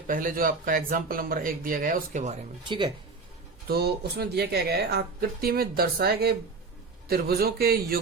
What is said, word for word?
पहले जो आपका एग्जाम्पल नंबर एक दिया गया है उसके बारे में, ठीक है। तो उसमें दिया क्या गया है, आकृति में दर्शाए गए त्रिभुजों के युग